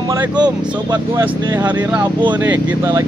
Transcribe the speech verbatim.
Assalamualaikum Sobat Goes, nih hari Rabu nih kita lagi